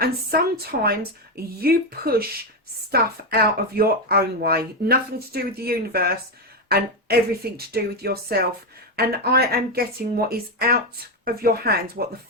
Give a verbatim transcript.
And sometimes you push stuff out of your own way, nothing to do with the universe and everything to do with yourself. And I am getting what is out of your hands, what the